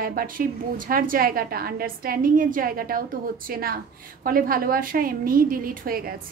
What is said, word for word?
But সেই বোঝার জায়গাটা, আন্ডারস্ট্যান্ডিংয়ের জায়গাটাও তো হচ্ছে না, ফলে ভালোবাসা এমনিই ডিলিট হয়ে গেছে।